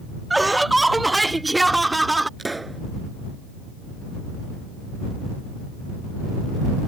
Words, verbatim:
Oh my god!